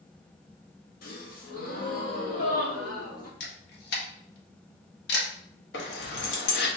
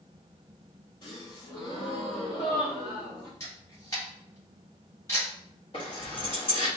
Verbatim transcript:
(no speech)